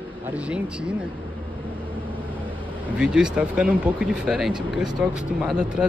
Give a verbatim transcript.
Argentina. O vídeo está ficando um pouco diferente do que eu estou acostumado a trazer.